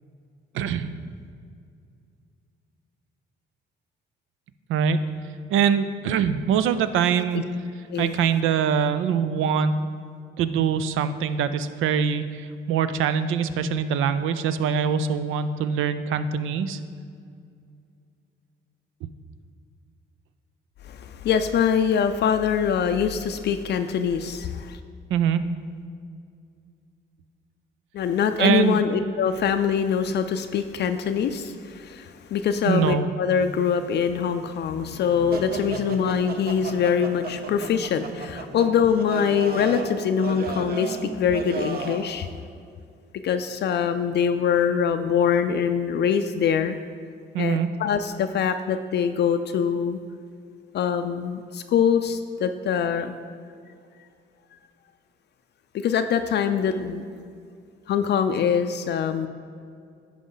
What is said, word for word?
right? And most of the time, I Exactly. kind of want to do something that is very more challenging, especially in the language. That's why I also want to learn Cantonese. Yes, my uh, father uh, used to speak Cantonese. Mm-hmm. Now, not anyone in And the family knows how to speak Cantonese because uh, my no. father grew up in Hong Kong. So that's the reason why he's very much proficient. Although my relatives in Hong Kong, they speak very good English because um, they were uh, born and raised there. And Mm-hmm. plus the fact that they go to um, schools that, uh, because at that time, the Hong Kong is um,